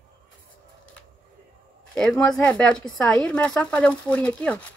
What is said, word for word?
Teve umas rebeldes que saíram, mas é só fazer um furinho aqui, ó.